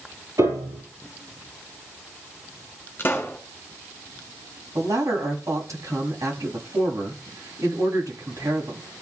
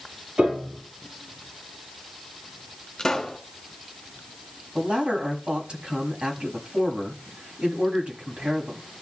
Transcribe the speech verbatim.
The latter are thought to come after the former in order to compare them.